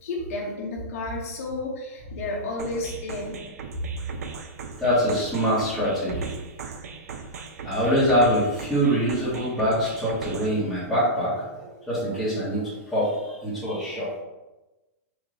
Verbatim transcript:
keep them in the car so they're always there. That's a smart strategy. I always have a few reusable bags tucked away in my backpack just in case I need to pop into a shop.